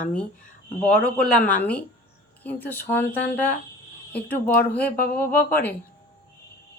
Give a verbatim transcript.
আমি বড় করলাম আমি, কিন্তু সন্তানরা একটু বড় হয়ে বাবা বাবা করে।